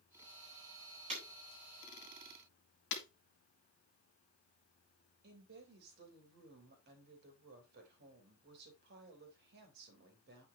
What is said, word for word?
In Betty's little room under the roof at home was a pile of handsomely